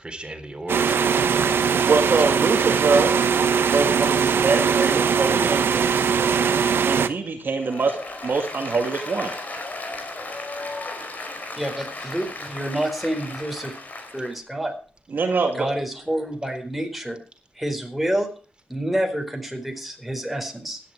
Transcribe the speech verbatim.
Christianity or? Well, so Lucifer was one of the and he became the most, most unholiest one. Yeah, but Lu- you're not saying Lucifer is God. No, no, no. God is holy by nature. His will never contradicts his essence.